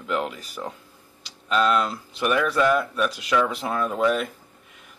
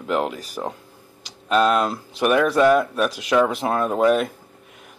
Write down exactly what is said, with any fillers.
abilities. So, um, so there's that. That's the sharpest one out of the way.